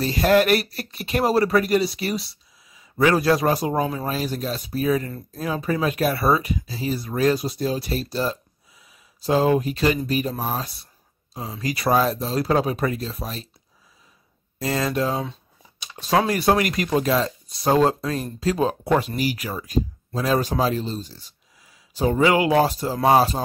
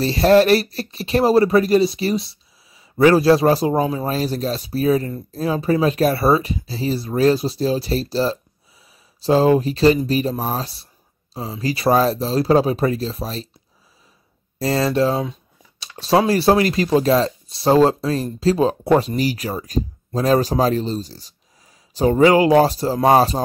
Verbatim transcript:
they had, they, it, it came up with a pretty good excuse. Riddle just wrestled Roman Reigns and got speared and, you know, pretty much got hurt. And his ribs were still taped up. So he couldn't beat Omos. Um, he tried, though. He put up a pretty good fight. And um, so many, so many people got so up. I mean, people, of course, knee jerk whenever somebody loses. So Riddle lost to Omos.